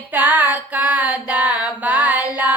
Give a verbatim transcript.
टाका दाबाला